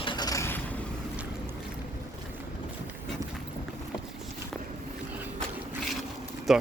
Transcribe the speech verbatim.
Так,